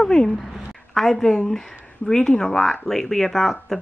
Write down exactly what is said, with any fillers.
I've been reading a lot lately about the